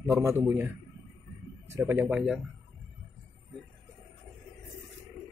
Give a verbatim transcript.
normal tumbuhnya, sudah panjang-panjang.